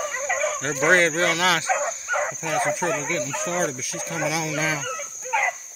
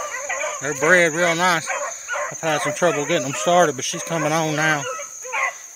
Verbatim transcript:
They're bred real nice. I've had some trouble getting them started, but she's coming on now.